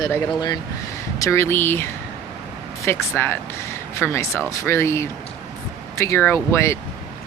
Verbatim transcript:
I gotta learn to really fix that for myself, really figure out what